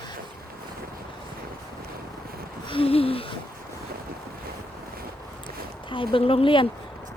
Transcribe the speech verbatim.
ถ่ายเบิ่งโรงเรียน